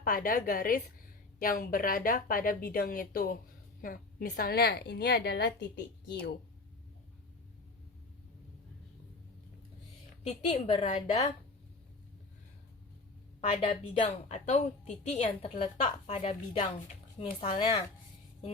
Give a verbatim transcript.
pada garis yang berada pada bidang itu. Nah, misalnya ini adalah titik Q. Titik berada pada bidang atau titik yang terletak pada bidang. Misalnya